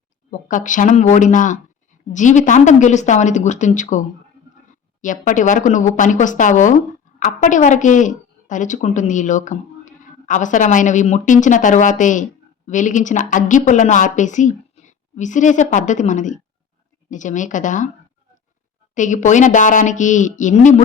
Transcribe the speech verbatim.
ఒక్క క్షణం ఓడినా జీవితాంతం గెలుస్తావనేది గుర్తుంచుకో. ఎప్పటి వరకు నువ్వు పనికొస్తావో అప్పటి వరకే తలుచుకుంటుంది ఈ లోకం. అవసరమైనవి ముట్టించిన తరువాతే వెలిగించిన అగ్గిపుల్లను ఆర్పేసి విసిరేసే పద్ధతి మనది. నిజమే కదా? తెగిపోయిన దారానికి ఎన్ని